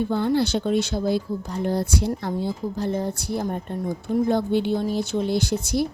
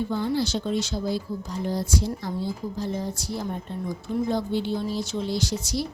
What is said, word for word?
Everyone, আশা করি সবাই খুব ভালো আছেন। আমিও খুব ভালো আছি। আমার একটা নতুন ব্লগ ভিডিও নিয়ে চলে এসেছি।